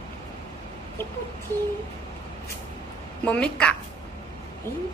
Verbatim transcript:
뭡니까? 응?